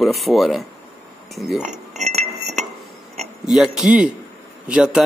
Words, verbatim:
pra fora, entendeu? E aqui já tá